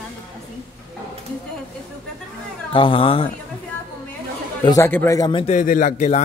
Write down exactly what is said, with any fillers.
Así. Y usted, usted termina de grabar. Ajá. Y yo me fui a comer. O sea que prácticamente desde la que la